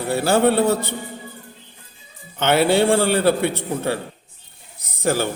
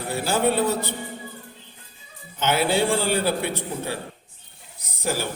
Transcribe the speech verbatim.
అయినా వెళ్ళవచ్చు. ఆయనే మనల్ని రప్పించుకుంటాడు. సెలవు.